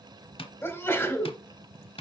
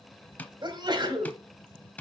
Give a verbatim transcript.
(no speech)